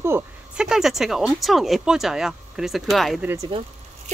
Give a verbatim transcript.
색깔 자체가 엄청 예뻐져요. 그래서 그 아이들을 지금